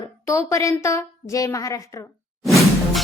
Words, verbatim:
तोपर्यंत जय महाराष्ट्र.